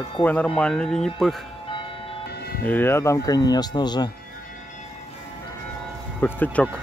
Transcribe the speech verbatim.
Какой нормальный Винни-Пых. И рядом, конечно же, пыхтычок.